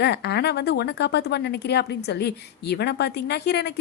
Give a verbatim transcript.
ஆனா வந்து உன்னை காப்பாத்துவான்னு நினைக்கிறியா அப்படின்னு சொல்லி இவனை பாத்தீங்கன்னா ஹீரோனுக்கு